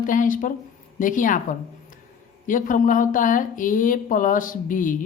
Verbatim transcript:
हैं इस पर। देखिए यहाँ पर एक फार्मूला होता है ए प्लस बी